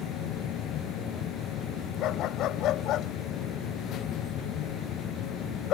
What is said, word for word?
(no speech)